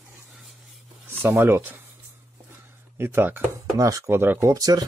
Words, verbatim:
самолет. Итак, наш квадрокоптер